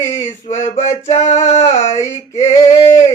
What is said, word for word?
विश्व बचाई के